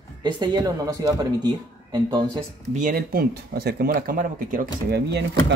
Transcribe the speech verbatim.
Este hielo no nos iba a permitir, entonces viene el punto. Acerquemos la cámara porque quiero que se vea bien enfocado.